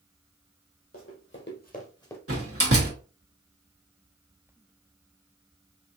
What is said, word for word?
(no speech)